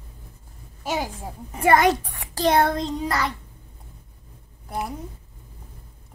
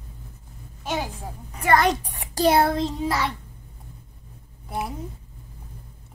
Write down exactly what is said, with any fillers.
It was a dark, scary night. Then